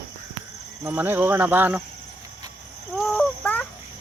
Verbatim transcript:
ನಮ್ಮ ಮನೆಗೆ ಹೋಗೋಣ ಬಾ ಅನ್ನು.